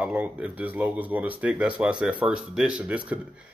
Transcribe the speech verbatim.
how long if this logo is going to stick. That's why I said first edition. This could